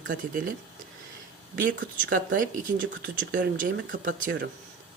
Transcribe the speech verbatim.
Dikkat edelim. Bir kutucuk atlayıp ikinci kutucuk örümceğimi kapatıyorum.